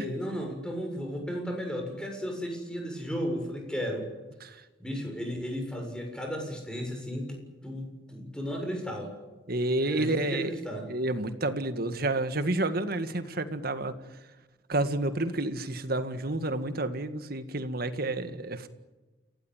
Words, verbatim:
Não, não, então vou, vou, vou perguntar melhor. Tu quer ser o cestinha desse jogo? Eu falei, quero. Bicho, ele, ele fazia cada assistência assim que tu, tu, tu não acreditava. E ele é, ele é muito habilidoso. Já, já vi jogando, ele sempre frequentava a casa do meu primo, que eles estudavam juntos, eram muito amigos, e aquele moleque é, é